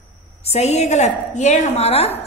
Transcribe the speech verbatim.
सही है गलत? ये हमारा